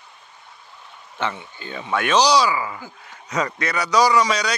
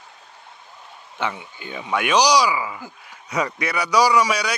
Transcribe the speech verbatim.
Tang ina, mayor! Tirador na may